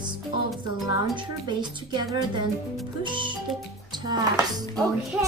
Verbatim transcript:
of the launcher base together, then push the tabs. Okay.